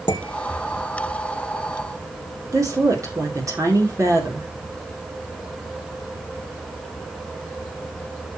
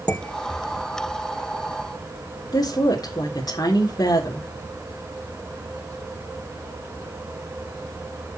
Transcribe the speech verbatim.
This looked like a tiny feather.